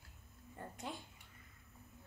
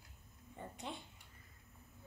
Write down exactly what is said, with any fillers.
Okay.